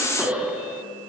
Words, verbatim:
(no speech)